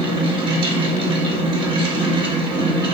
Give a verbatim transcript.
(no speech)